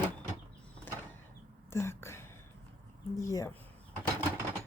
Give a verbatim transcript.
Так, є.